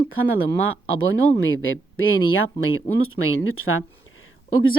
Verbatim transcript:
kanalıma abone olmayı ve beğeni yapmayı unutmayın lütfen. O güzel